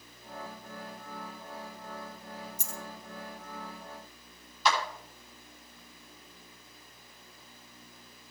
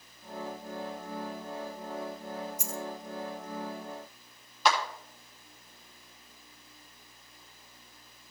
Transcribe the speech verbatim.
(no speech)